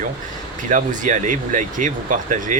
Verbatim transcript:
Puis là, vous y allez, vous likez, vous partagez.